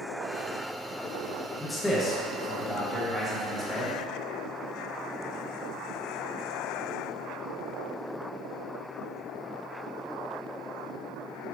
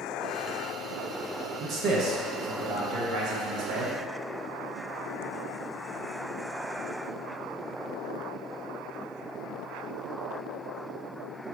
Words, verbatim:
What's this? Said the doctor, rising from his bed.